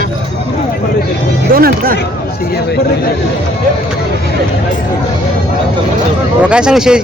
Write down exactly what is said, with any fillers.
दोन आहेत का? ठीक आहे. काय सांग